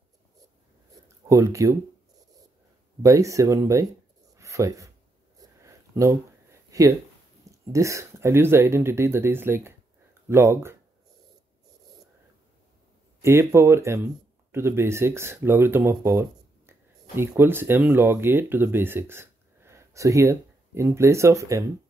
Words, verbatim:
whole cube by seven by five. Now here this I'll use the identity that is like log a power m to the base x logarithm of power equals m log a to the base x. So here in place of m